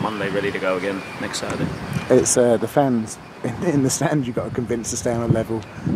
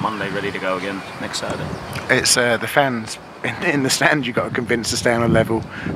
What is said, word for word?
Monday ready to go again next Saturday. It's uh, the fans in, in the stand you've got to convince to stay on a level.